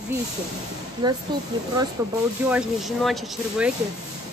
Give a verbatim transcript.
вісім. Наступні просто балдежні жіночі червики.